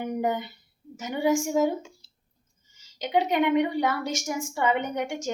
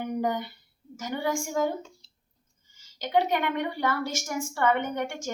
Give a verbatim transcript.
and ధనురాశి వారు ఎక్కడికైనా మీరు లాంగ్ డిస్టెన్స్ ట్రావెలింగ్ అయితే